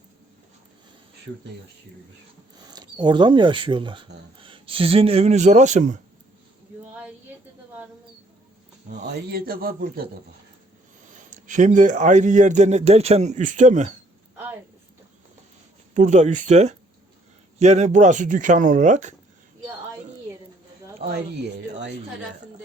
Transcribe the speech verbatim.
Şurada yaşıyorlar. Orada mı yaşıyorlar? Ha. Sizin eviniz orası mı? Yok, ayrı yerde de var mı? Ha, ayrı yerde var, burada da var. Şimdi ayrı yerde derken üstte mi? Ayrı üstte. Burada üstte. Yani burası dükkan olarak. Ya ayrı yerinde zaten. Ayrı yer, ayrı yer.